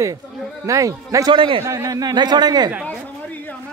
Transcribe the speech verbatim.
नहीं नहीं छोड़ेंगे, नहीं छोड़ेंगे।